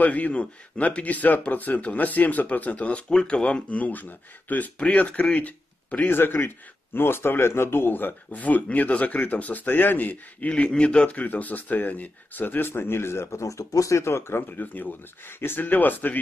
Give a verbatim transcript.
половину, на пятьдесят процентов, на семьдесят процентов, насколько вам нужно. То есть приоткрыть, призакрыть, но оставлять надолго в недозакрытом состоянии или недооткрытом состоянии, соответственно, нельзя, потому что после этого кран придет в негодность. Если для вас это видео